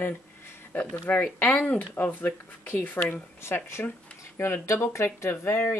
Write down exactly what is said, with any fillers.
Then at the very end of the keyframe section, you want to double click the very